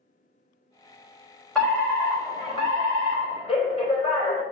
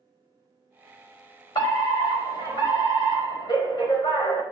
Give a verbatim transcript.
This is a fire.